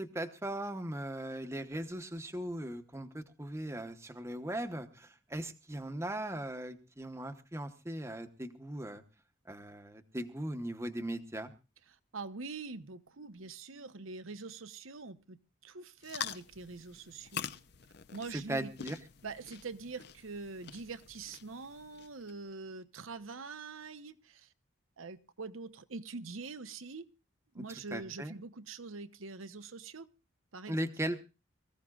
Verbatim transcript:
Les plateformes, heu, les réseaux sociaux, heu, qu'on peut trouver, heu, sur le web, est-ce qu'il y en a, heu, qui ont influencé, heu, tes goûts, heu heu, tes goûts au niveau des médias? Ah oui, beaucoup, bien sûr. Les réseaux sociaux, on peut tout faire avec les réseaux sociaux. Moi, je les C'est-à-dire? bah, c'est-à-dire que divertissement, heu, travail, heu, quoi d'autre? Étudier aussi. Moi, Tout à je je fais fait. beaucoup de choses avec les réseaux sociaux, par exemple. Lesquels?